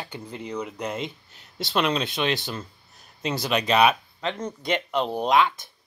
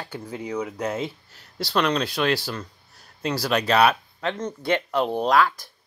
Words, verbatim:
Second video of the day. This one I'm going to show you some things that I got. I didn't get a lot